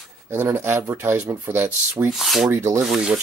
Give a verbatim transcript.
and then an advertisement for that sweet forty delivery, which